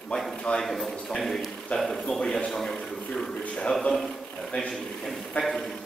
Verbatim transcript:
Michael Tighe and others, that there's nobody else on your field bridge to help them. Eventually it became effectively